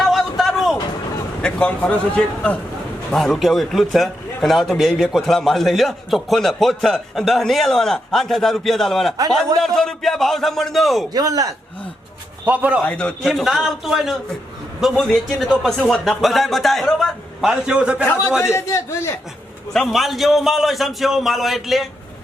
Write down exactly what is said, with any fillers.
ઉતારું એક કામ કરો છો છે મારું કેવું એટલું જ છે કે ના તો બે બે કોથળા માલ લઈ લો ચોખ્ખો નફો જ છે અને દસ નહીં હાલવાના આઠ હજાર રૂપિયા હાલવાના પંદરસો રૂપિયા ભાવ સાંભળી દઉં જીવનલાલ ખબરો એમ ના આવતું હોય ને તો હું વેચીને તો પછી હોત ના બતાય બતાય બરોબર માલ કેવો છે પેલા જોવા દે જોઈ લે સમ માલ જેવો માલ હોય સમ સેવો માલ હોય એટલે